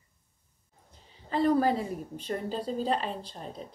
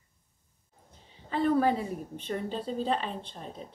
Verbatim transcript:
Hallo meine Lieben, schön, dass ihr wieder einschaltet.